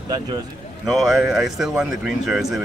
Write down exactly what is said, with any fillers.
That jersey? No, I, I still want the green jersey.